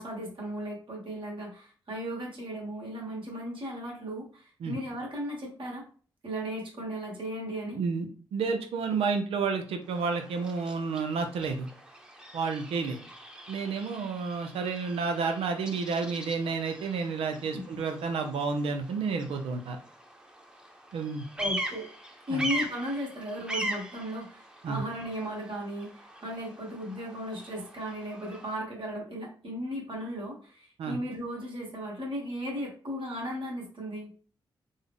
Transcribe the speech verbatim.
ఆస్వాదిస్తాము, లేకపోతే ఇలాగా ఆహ్, యోగా చేయడము, ఇలా మంచి మంచి అలవాట్లు హ్మ్. మీరు ఎవరికన్నా చెప్పారా? ఇలా నేర్చుకోండి, అలా చేయండి అని? హ్మ్. నేర్చుకోమని మా ఇంట్లో వాళ్ళకి చెప్పాం. వాళ్ళకేమో న నచ్చలేదు. వాళ్ళు చేయలేదు. నేనేమో సరే నా దారి నాది, మీ దారి మీదే. నేనైతే నేను ఇలా చేసుకుంటూ వెళ్తాను. నాకు బావుంది అనుకుని నేను వెళ్ళిపోతూ ఉంటా. హ్మ్. ఓకే. ఆ! ఇన్ని పనులు చేస్తారు కదా! రోజు మొత్తంలో ఆ! ఆహార నియమాలు కానీ, ఆహ్, లేకపోతే ఉద్యోగంలో స్ట్రెస్ కానీ, లేకపోతే పార్క్‌కెళ్ళడం ఇలా ఇన్ని పనుల్లో ఆ! ఈ మీరు రోజు చేసే వాటిలో మీకు ఏది ఎక్కువగా ఆనందాన్నిస్తుంది?